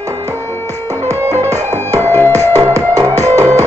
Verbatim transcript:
(no speech)